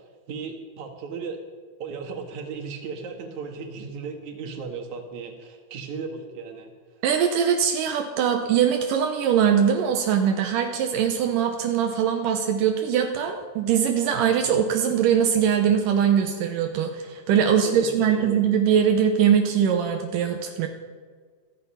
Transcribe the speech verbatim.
bir patronuyla o ya da otelde ilişki yaşarken tuvalete girdiğinde ışınlanıyor sahneye. Kişiliği de bozuk yani. Evet evet şey hatta yemek falan yiyorlardı değil mi o sahnede? Herkes en son ne yaptığından falan bahsediyordu ya da dizi bize ayrıca o kızın buraya nasıl geldiğini falan gösteriyordu. Böyle alışveriş merkezi gibi bir yere girip yemek yiyorlardı diye hatırlıyorum.